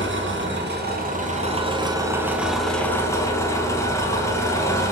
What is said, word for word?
(no speech)